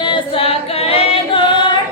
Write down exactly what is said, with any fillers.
સકળે